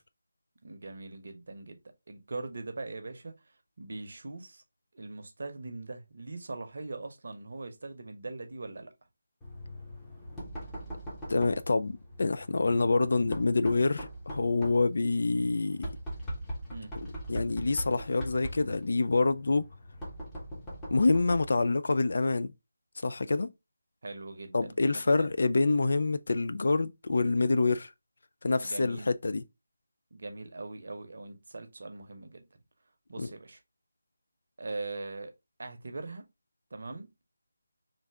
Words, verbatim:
جميل جدا جدا. الجارد ده بقى يا باشا بيشوف المستخدم ده ليه صلاحية أصلا إن هو يستخدم الدالة دي ولا لأ. تمام. طب احنا قلنا برضه ان الميدل وير هو بي مم. يعني ليه صلاحيات زي كده، ليه برضه مهمة متعلقة بالأمان، صح كده؟ حلو جدا طب ايه جدا. الفرق بين مهمة الجارد والميدل وير في نفس جميل الحتة دي؟ جميل أوي أوي أوي، أنت سألت سؤال مهم جدا. بص م- يا باشا، آه، اعتبرها تمام